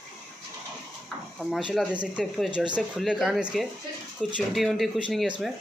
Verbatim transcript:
अब माशाल्लाह देख सकते हैं पूरे जड़ से खुले कान इसके, कुछ चुंटी वुंटी कुछ नहीं है इसमें।